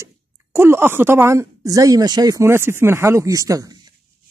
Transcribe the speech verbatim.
كل اخ طبعا زي ما شايف مناسب في منحله يشتغل.